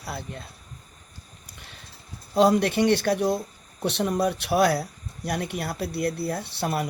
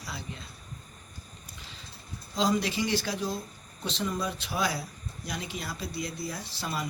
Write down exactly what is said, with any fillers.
आ गया। अब हम देखेंगे इसका जो क्वेश्चन नंबर छः है, यानी कि यहाँ पे दिए दिया है समान